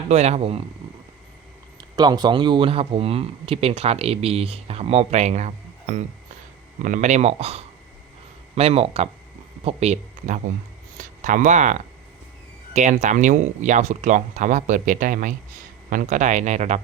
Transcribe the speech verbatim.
ด้วยนะครับผมกล่อง สองยู นะครับผมที่เป็นคลาส เอ บี นะครับหม้อแปลงนะครับมันมันไม่ได้เหมาะไม่ได้เหมาะกับพวกเบสนะครับผมถามว่าแกนสามนิ้วยาวสุดกล่องถามว่าเปิดเบสได้ไหมมันก็ได้ในระดับ